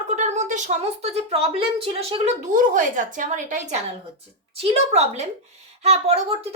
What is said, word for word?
কোটার মধ্যে সমস্ত যে প্রবলেম ছিল সেগুলো দূর হয়ে যাচ্ছে, আমার এটাই চ্যানেল হচ্ছে। ছিল প্রবলেম, হ্যাঁ পরবর্তীতে